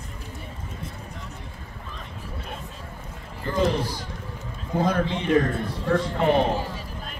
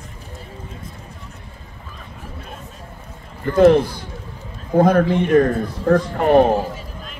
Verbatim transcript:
Your Bulls, four hundred meters, first call.